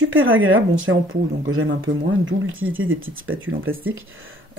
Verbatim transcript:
super agréable. Bon, c'est en pot, donc j'aime un peu moins, d'où l'utilité des petites spatules en plastique.